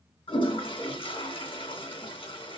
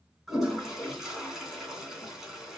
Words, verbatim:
(no speech)